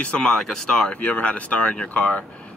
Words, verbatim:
Somebody like a star. If you ever had a star in your car,